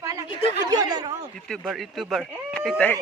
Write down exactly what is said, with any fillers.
Palang ito video na ro. YouTuber, YouTuber. Eh,